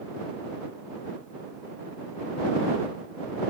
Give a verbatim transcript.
(no speech)